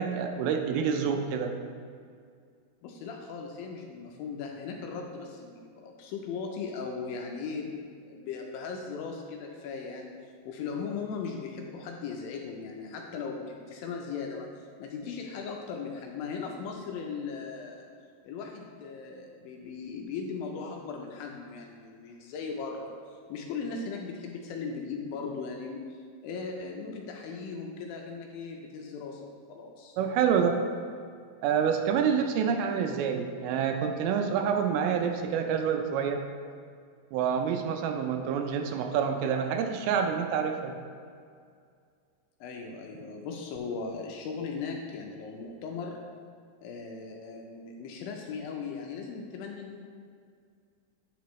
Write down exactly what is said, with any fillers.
قليل قليل الذوق كده. بُص لأ خالص، هي مش بالمفهوم ده، هناك الرَد بس بيبقى بصوت واطي أو يعني إيه، ب بهَز راس كده كفاية يعني، وفي العموم هُم مش بيحبّوا حد يزعجهم، يعني حتى لو ابتسامة زيادة ما ما تدّيش الحاجة أكتر من حجمها، هنا في مصر ال الواحد آه، بي بي بيدّي الموضوع أكبر من حجمه يعني م مش زي برّه، مش كل الناس هناك بتحب تسلِّم بالإيد برضه يعني آآ ممكن تحييهم كده أكنّك إيه، بتهز راسك وخلاص. طب حلو ده. آآ بس كمان اللبس هناك عامل إزاي؟ يعني كنت ناوي الصراحة آخُد معايا لبس كده casual شوية، وقميص مثلًا ببنطلون جينز محترم كده، من حاجات الشعبي اللي أنت عارفها. أيوه، أيوه. بُص، هو الشغل هناك يعني لو مؤتمر آآ م مش رسمي أوي، يعني لازم تبان